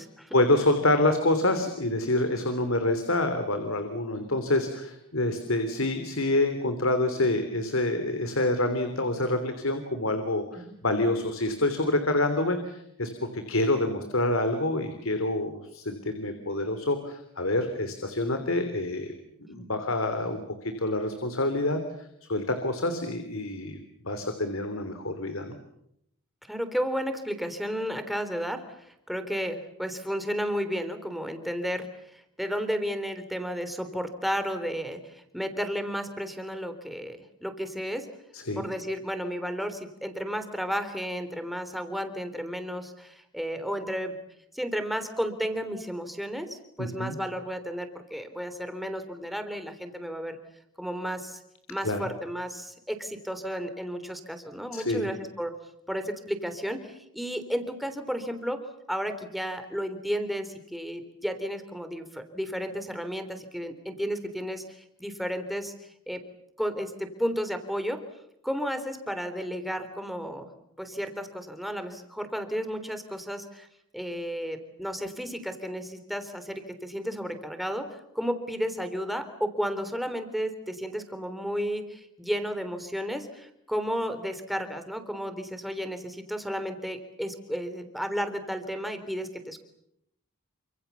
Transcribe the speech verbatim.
puedo soltar las cosas y decir: "Eso no me resta valor alguno". Entonces, este, sí sí he encontrado ese ese esa herramienta o esa reflexión como algo valioso. Si estoy sobrecargándome, es porque quiero demostrar algo y quiero sentirme poderoso. A ver, estaciónate, eh, baja un poquito la responsabilidad, suelta cosas y y vas a tener una mejor vida, ¿no? Claro, qué buena explicación acabas de dar. Creo que, pues, funciona muy bien, ¿no? Como entender de dónde viene el tema de soportar o de meterle más presión a lo que lo que se es, por Sí, decir, bueno, mi valor, si entre más trabaje, entre más aguante, entre menos, eh, o entre sí, entre más contenga mis emociones, pues, más ujú, valor voy a tener, porque voy a ser menos vulnerable y la gente me va a ver como más más claro, fuerte, más exitoso en en muchos casos, ¿no? Muchas sí. gracias por por esa explicación. Y en tu caso, por ejemplo, ahora que ya lo entiendes y que ya tienes como dife diferentes herramientas y que entiendes que tienes diferentes, eh, co este, puntos de apoyo, ¿cómo haces para delegar como, pues, ciertas cosas, no? A lo mejor cuando tienes muchas cosas, eh, no sé, físicas que necesitas hacer y que te sientes sobrecargado, ¿cómo pides ayuda? O cuando solamente te sientes como muy lleno de emociones, cómo descargas, ¿no? Cómo dices: "Oye, necesito solamente es eh, hablar de tal tema", y pides que te